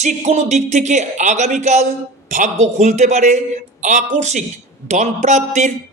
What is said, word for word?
যে কোনো দিক থেকে আগামীকাল ভাগ্য খুলতে পারে, আকস্মিক ধনপ্রাপ্তির